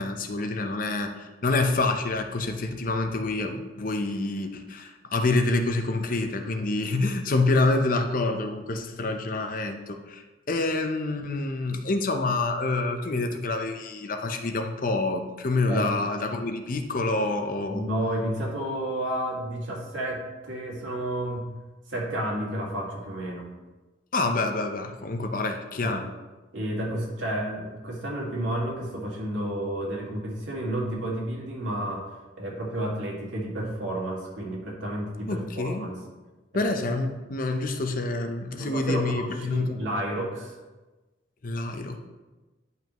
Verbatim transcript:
anzi voglio dire non è, non è facile, ecco, se effettivamente vuoi, vuoi avere delle cose concrete, quindi sono pienamente d'accordo con questo ragionamento. Ehm, insomma, eh, tu mi hai detto che l'avevi, la facevi da un po', più o meno Eh, da, da quando eri piccolo, o- no, ho iniziato a diciassette, sono sette anni che la faccio più o meno. Ah, beh, beh, beh, comunque parecchi, eh. Eh, e da quest- cioè, quest'anno è il primo anno che sto facendo delle competizioni non di bodybuilding, ma eh, proprio atletiche di performance, quindi prettamente di Ok. performance. Per esempio, no, giusto se, Non se so vuoi se lo dirmi, perché non conosci, conosco. l'Irox. L'Airo.